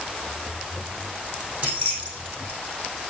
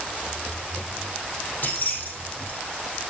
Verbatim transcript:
(no speech)